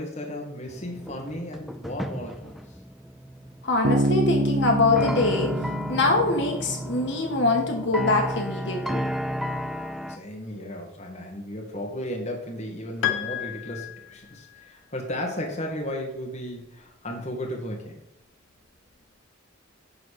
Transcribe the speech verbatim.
that are messy, funny, and warm all at once. Honestly, thinking about the day now makes me want to go back immediately. Same here also, and, and we will probably end up in the even more ridiculous situations. But that's exactly why it will be unforgettable again.